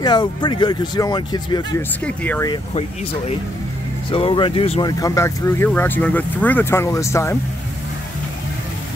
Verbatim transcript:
you know, pretty good because you don't want kids to be able to escape the area quite easily. So what we're going to do is we're going to come back through here. We're actually going to go through the tunnel this time.